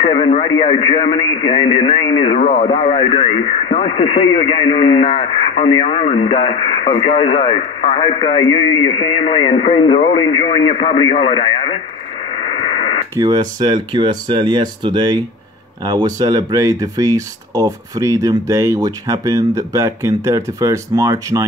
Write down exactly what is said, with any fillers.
seven Radio Germany, and your name is Rod, R O D. Nice to see you again on uh, on the island uh, of Gozo. I hope uh, you, your family and friends are all enjoying your public holiday, over? Q S L, Q S L, yes, today uh, we celebrate the Feast of Freedom Day, which happened back in thirty-first March nineteen